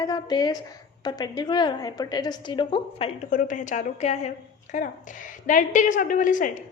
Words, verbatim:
का base perpendicular और hypotenuse तीनों को फाइंड करो, पहचानो क्या है है ना। नाइन्टी के सामने वाली साइड